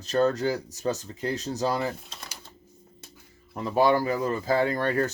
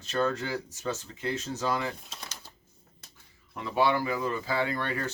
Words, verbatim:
charge it, specifications on it. On the bottom, we got a little padding right here.